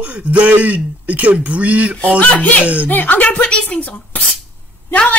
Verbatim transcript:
They can breed on oh, hey, men. Hey, I'm gonna put these things on. Now